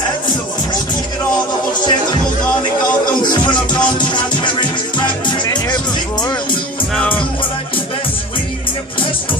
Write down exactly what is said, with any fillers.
And so I take it all, the whole shit, and hold on and go through. When I'm gone, I'm very rap. Been here before? No.